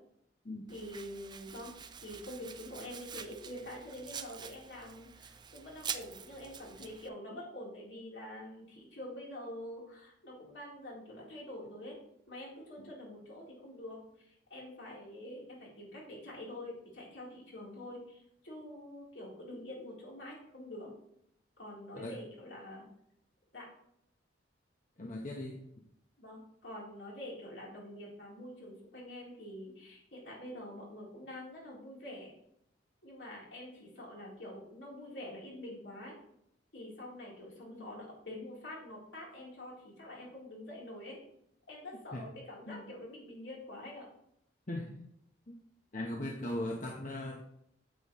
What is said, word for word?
Thì vâng, thì công việc chính của em như thế, thì hiện tại cho đến bây giờ thì em làm cũng vẫn đang ổn, nhưng em cảm thấy, kiểu, nó bất ổn bởi vì là thị trường bây giờ nó cũng đang dần, kiểu là, thay đổi rồi ấy, mà em cứ chôn chân ở một chỗ thì không được. Em phải em phải tìm cách để chạy thôi, để chạy theo thị trường thôi, chứ, kiểu, cứ đứng yên một chỗ mãi thì không được. Còn nói về, Đấy, kiểu là dạ, em nói tiếp đi. vâng, còn nói về, kiểu là, đồng nghiệp và môi trường xung quanh em thì hiện tại bây giờ mọi người cũng đang rất là vui vẻ. Nhưng mà em chỉ sợ là, kiểu, nó vui vẻ, nó yên bình quá ấy, thì sau này, kiểu, sóng gió nó ập đến một phát nó tát em cho thì chắc là em không đứng dậy nổi ấy. Em rất sợ cái cảm giác, kiểu, nó bị bình yên quá anh ạ. Em có biết câu tắt